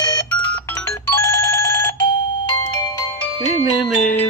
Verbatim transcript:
Ne ne ne.